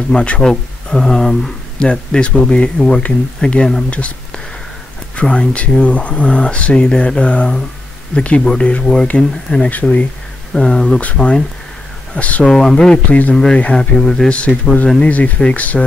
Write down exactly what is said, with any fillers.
much hope um, that this will be working again. I'm just trying to uh, see that uh, the keyboard is working and actually uh, looks fine. Uh, so I'm very pleased and very happy with this. It was an easy fix. Uh,